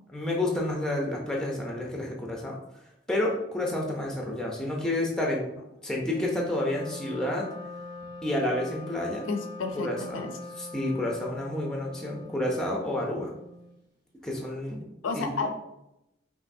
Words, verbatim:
Me gustan más las, las playas de San Andrés que las de Curazao, pero Curazao está más desarrollado. Si uno quiere estar en- sentir que está todavía en ciudad y a la vez en playa, Es perfecto para Curazao. eso. Sí, Curazao es una muy buena opción. Curazao o Aruba, que son... O sea, a- en-